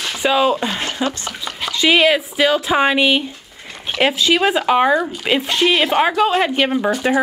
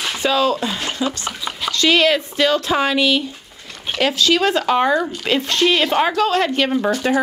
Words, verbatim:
So, oops. She is still tiny. If she was our, if she, if our goat had given birth to her,